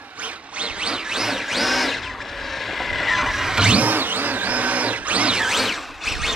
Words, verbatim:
(no speech)